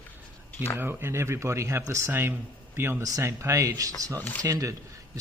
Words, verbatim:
you know, and everybody have the same, be on the same page. It's not intended.